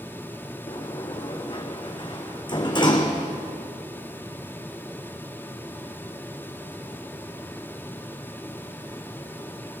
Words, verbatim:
(no speech)